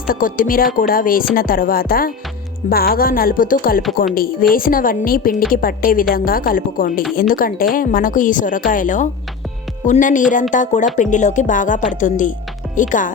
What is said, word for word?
కొత్తిమీర కూడా వేసిన తర్వాత బాగా నలుపుతూ కలుపుకోండి. వేసినవన్నీ పిండికి పట్టే విధంగా కలుపుకోండి. ఎందుకంటే మనకు ఈ సొరకాయలో ఉన్న నీరంతా కూడా పిండిలోకి బాగా పడుతుంది. ఇక